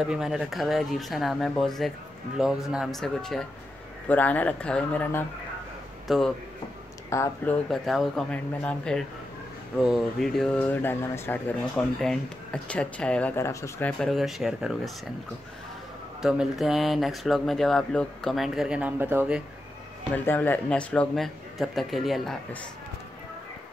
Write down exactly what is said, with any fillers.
अभी मैंने रखा हुआ है, अजीब सा नाम है, बोज़ेक व्लॉग्स नाम से कुछ है, पुराना रखा हुआ है मेरा नाम। तो आप लोग बताओ कमेंट में नाम, फिर वो वीडियो डालना मैं स्टार्ट करूँगा। कंटेंट अच्छा अच्छा आएगा अगर आप सब्सक्राइब करोगे और शेयर करोगे इस चैनल को। तो मिलते हैं नेक्स्ट व्लॉग में, जब आप लोग कमेंट करके नाम बताओगे। मिलते हैं नेक्स्ट व्लॉग में, तब तक के लिए अल्लाह हाफ़िज़।